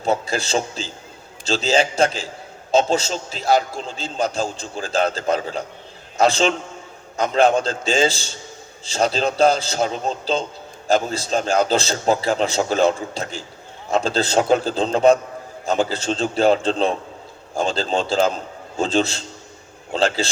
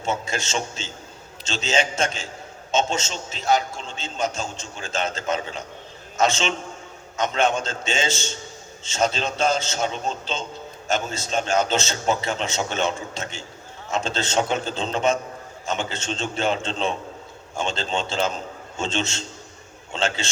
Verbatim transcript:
পক্ষের শক্তি যদি এক থাকে, অপশক্তি আর কোনোদিন মাথা উঁচু করে দাঁড়াতে পারবে না। আসুন আমরা আমাদের দেশ, স্বাধীনতা, সার্বভৌমত্ব এবং ইসলামী আদর্শের পক্ষে আমরা সকলে অটুট থাকি। আপনাদের সকলকে ধন্যবাদ আমাকে সুযোগ দেওয়ার জন্য। আমাদের মহতরাম হুজুর ওনাকে